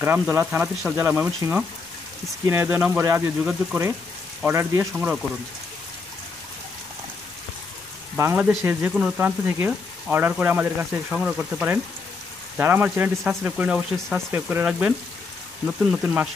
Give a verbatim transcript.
গ্রামদলা থানা ত্রিশাল জেলা ময়মনসিংহ। স্ক্রিনে দেওয়া নম্বরে আজই যোগাযোগ করে অর্ডার দিয়ে সংগ্রহ করুন। বাংলাদেশের যে কোনো প্রান্ত থেকে অর্ডার করে আমাদের কাছে সংগ্রহ করতে পারেন। যারা আমার চ্যানেলটি সাবস্ক্রাইব করেন অবশ্যই সাবস্ক্রাইব করে রাখবেন। নতুন নতুন মাছ